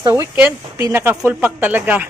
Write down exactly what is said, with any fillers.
Sa weekend, pinaka full pack talaga